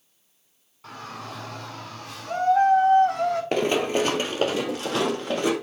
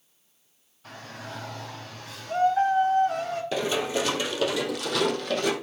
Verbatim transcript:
(no speech)